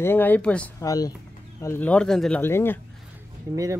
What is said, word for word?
Ven ahí pues al, al orden de la leña. Y miren